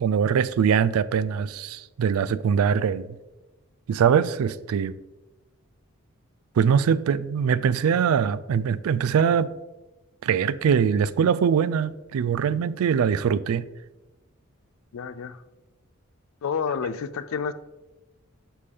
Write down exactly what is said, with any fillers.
cuando era estudiante apenas de la secundaria. Y sabes, este, pues no sé, pe- me pensé a, em- em- empecé a creer que la escuela fue buena. Digo, realmente la disfruté. Ya, ya. Todo la hiciste aquí en la